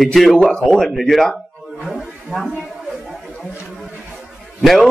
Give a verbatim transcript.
Thì chưa khổ hình rồi chưa đó. Nếu